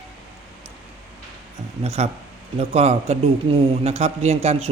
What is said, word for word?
นะครับแล้วก็กระดูกงูนะครับเรียงกัน